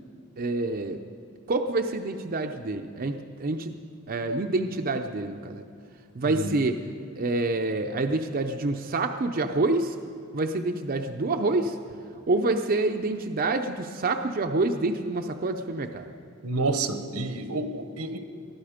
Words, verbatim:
é, qual que vai ser a identidade dele? A, gente, a identidade dele, no caso, vai uhum. ser é, a identidade de um saco de arroz? Vai ser a identidade do arroz? Ou vai ser a identidade do saco de arroz dentro de uma sacola de supermercado? Nossa, e, e